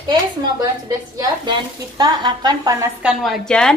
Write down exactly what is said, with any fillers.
Oke, semua bahan sudah siap dan kita akan panaskan wajan.